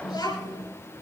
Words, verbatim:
Yes.